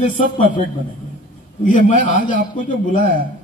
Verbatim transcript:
सब परफेक्ट बनेंगे। तो ये मैं आज आपको जो बुलाया